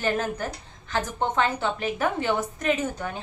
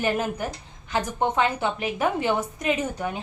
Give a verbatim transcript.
त्यानंतर हा जो पफ आहे तो आपला एकदम व्यवस्थित रेडी होतो आणि